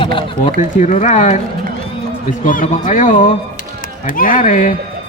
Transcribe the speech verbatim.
fourteen zero run. Score naman kayo. Anyari.